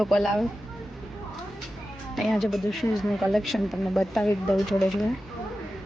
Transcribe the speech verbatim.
કલ આવે અહીંયા જે બધું શૂઝનું કલેક્શન તમને બતાવી દઉં જોડે જોડે